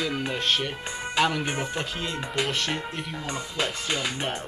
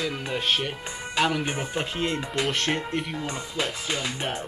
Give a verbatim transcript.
in the shit. I don't give a fuck, he ain't bullshit. If you wanna flex, you'll know.